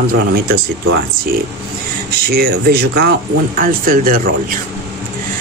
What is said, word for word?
într-o anumită situație și vei juca un alt fel de rol.